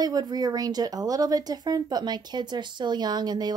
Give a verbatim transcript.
I would rearrange it a little bit different, but my kids are still young and they